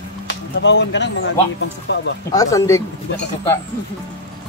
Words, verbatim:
Tabawon ka ng mga gipang suka ba? Ah, sandig. Sa suka.